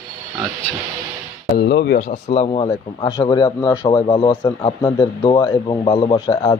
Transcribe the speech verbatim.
আচ্ছা, hello viewers, আসসালামু আলাইকুম। আশা করি আপনারা সবাই ভালো আছেন। আপনাদের দোয়া এবং ভালোবাসা আজ